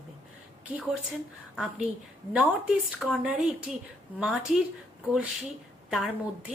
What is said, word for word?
কি করছেন আপনি? নর্থ ইস্ট কর্নারে একটি মাটির কলসি, তার মধ্যে